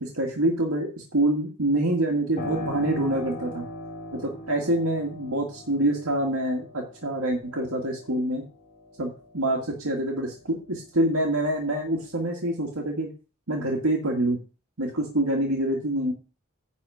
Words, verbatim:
Specially तो मैं school नहीं जाने के बहुत बहाने ढूंढा करता था। मतलब ऐसे में बहुत स्टूडियस था, मैं अच्छा रैंक करता था स्कूल में, सब मार्क्स अच्छे आते थे, बट स्टिल मैं मैं मैं उस समय से ही सोचता था कि मैं घर पे ही पढ़ लूँ, मेरे को स्कूल जाने की जरूरत ही नहीं है।